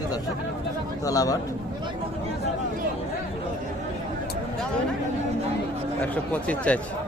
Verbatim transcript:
দর্শক তলাবাট একশো পঁচিশ চাইছে।